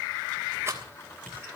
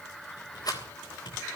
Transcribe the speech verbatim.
(no speech)